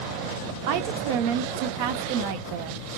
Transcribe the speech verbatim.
I determined to pass the night there.